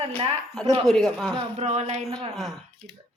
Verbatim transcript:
Bro liner ആണ് ഇത്.